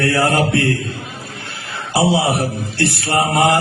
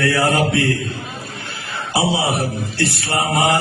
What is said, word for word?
Ya Rabbi, Allah'ım İslam'a